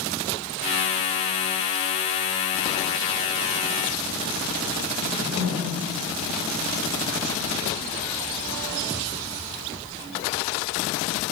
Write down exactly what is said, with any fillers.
(no speech)